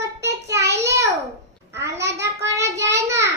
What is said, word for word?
করতে চাইলেও আলাদা করা যায় না।